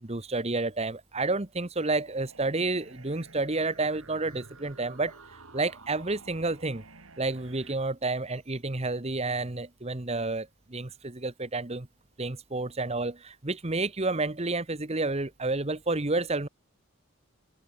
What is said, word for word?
do study at a time. I don't think so. Like uh, study, doing study at a time is not a disciplined time, but like every single thing, like waking up time and eating healthy, and even uh, being physical fit and doing playing sports and all, which make you a mentally and physically avail- available for yourself.